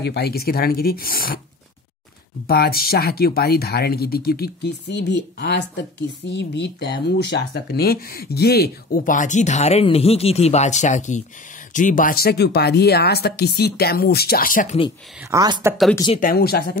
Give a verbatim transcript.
की उपाधि किसकी धारण की थी? बादशाह की उपाधि धारण की थी, क्योंकि किसी भी आज तक किसी भी तैमूर शासक ने ये उपाधि धारण नहीं की थी बादशाह की। जो ये बादशाह की उपाधि है आज तक किसी तैमूर शासक ने आज तक कभी किसी तैमूर शासक